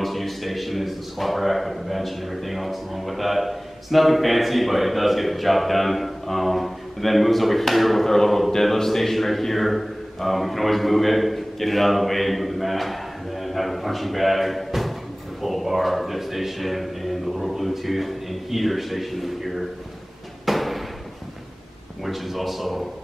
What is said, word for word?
Use station is the squat rack with the bench and everything else along with that. It's nothing fancy, but it does get the job done. Um, and then moves over here with our little deadlift station right here. Um, we can always move it, get it out of the way, move the mat, and then have a punching bag, the pull bar, dip station, and the little Bluetooth and heater station in here, which is also